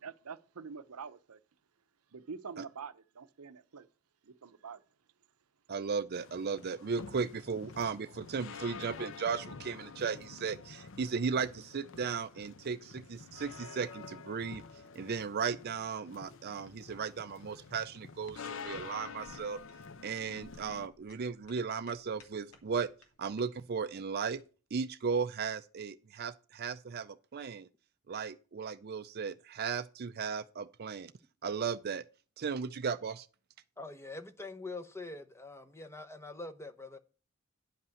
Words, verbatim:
That's that's pretty much what I would say. But do something about it. Don't stay in that place. Do something about it. I love that. I love that. Real quick before um before Tim before you jump in, Joshua came in the chat. He said he said he liked to sit down and take sixty, sixty seconds to breathe and then write down my um he said write down my most passionate goals to realign myself and uh realign myself with what I'm looking for in life. Each goal has a has has to have a plan. Like like Will said, have to have a plan. I love that. Tim, what you got, boss? Oh yeah, everything Will said. Um, yeah, and I, and I love that, brother.